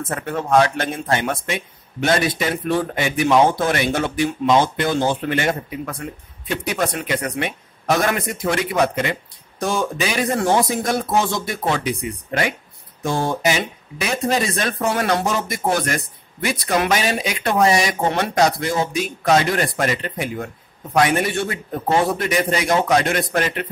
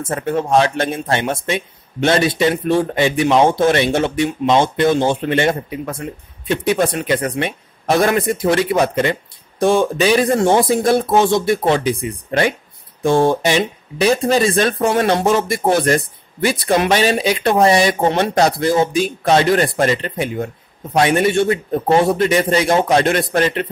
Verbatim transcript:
Surface of heart, lung and thymus पे। Blood stain fluid at the mouth और angle of the mouth पे और knows पे मिलेगा fifteen percent fifty percent cases में। अगर हम इसकी थ्योरी की बात करें तो there is a no single cause of the cord disease, right. तो एंड डेथ में result from a number of the causes which combine and act via A common pathway of the cardio respiratory failure. तो finally जो भी cause of the death रहेगा वो cardio respiratory